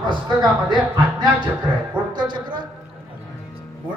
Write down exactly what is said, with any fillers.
मस्तकामध्ये आज्ञा चक्र आहे. कोणतं चक्र?